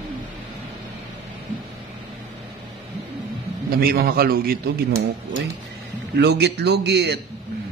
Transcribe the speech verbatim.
Nami mga kalugit o, Ginoo ko ay. Lugit-lugit.